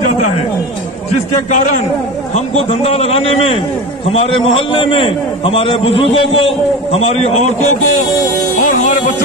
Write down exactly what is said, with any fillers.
ज्यादा है, जिसके कारण हमको धंधा लगाने में, हमारे मोहल्ले में हमारे बुजुर्गों को, हमारी औरतों को और हमारे बच्चों